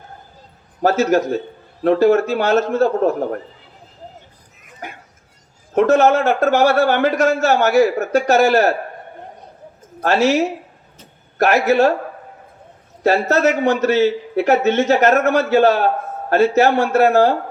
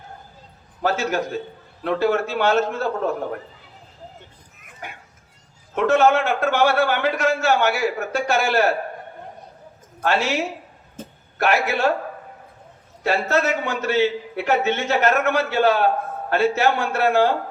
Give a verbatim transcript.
मातीत घातले. नोटेवरती महालक्ष्मीचा फोटो असला पाहिजे. फोटो लावला डॉक्टर बाबासाहेब आंबेडकरांचा मागे प्रत्येक कार्यालयात. आणि काय केलं, त्यांचाच एक मंत्री एका दिल्लीच्या कार्यक्रमात गेला आणि त्या मंत्र्यानं